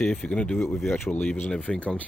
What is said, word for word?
if you're going to do it with the actual levers and everything on